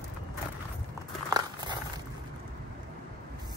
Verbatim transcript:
(no speech)